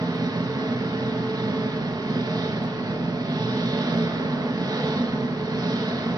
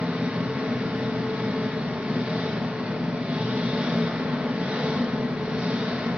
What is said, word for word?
(no speech)